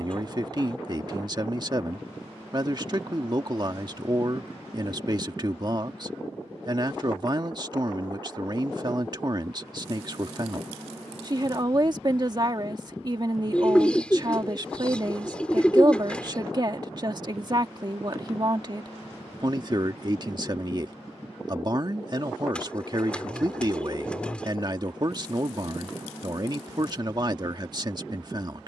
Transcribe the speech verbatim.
January fifteenth, eighteen seventy-seven, rather strictly localized or in a space of two blocks, and after a violent storm in which the rain fell in torrents, snakes were found. She had always been desirous, even in the old, childish playdays, that Gilbert should get just exactly what he wanted. twenty-third, eighteen seventy-eight. A barn and a horse were carried completely away, and neither horse nor barn, nor any portion of either, have since been found.